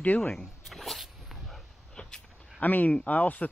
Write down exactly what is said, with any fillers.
doing? I mean, I also